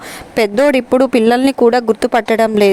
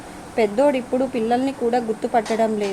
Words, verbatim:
పెద్దోడు ఇప్పుడు పిల్లల్ని కూడా గుర్తుపట్టడం లేదు.